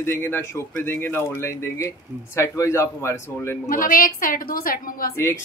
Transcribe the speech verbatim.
देंगे ना शॉप पे देंगे ना ऑनलाइन देंगे, सेट वाइज आप हमारे से ऑनलाइन मंगवा, मतलब एक सेट दो सेट मंगवा सकते हैं। एक